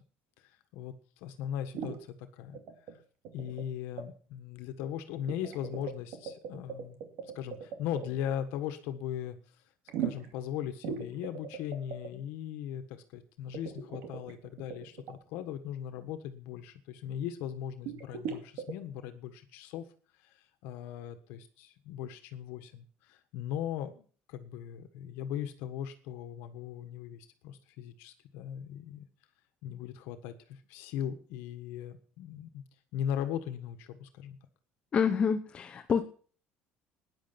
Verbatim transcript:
Вот основная ситуация такая. И для того, что у меня есть возможность, скажем, но для того, чтобы, скажем, позволить себе и обучение, и, так сказать, на жизнь хватало и так далее, и что-то откладывать, нужно работать больше. То есть у меня есть возможность брать больше смен, брать больше часов, то есть больше, чем восемь. Но как бы я боюсь того, что могу не вывести просто физически, да, и не будет хватать сил и ни на работу, ни на учебу, скажем так. Мгм. Пол